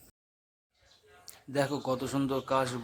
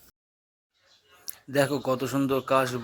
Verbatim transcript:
দেখো কত সুন্দর কাশ।